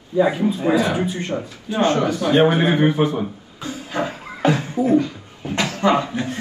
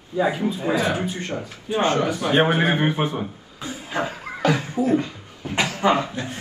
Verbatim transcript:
Yeah, give him space yeah. to do two shots. Yeah, that's fine. Yeah, we'll do the first one. Ooh.